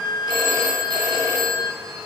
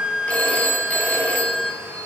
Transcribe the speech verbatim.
(no speech)